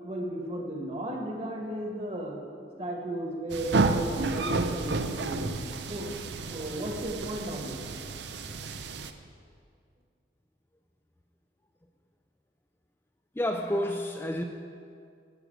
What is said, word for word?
before the law and regardless the statutes where the regulations are established. So, uh, what's your point on this? Yeah, of course, as you